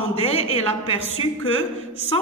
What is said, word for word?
et elle a perçu que sans